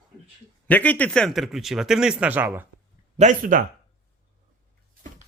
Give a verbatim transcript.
Який ти центр включила? Ти вниз нажала. Дай сюди.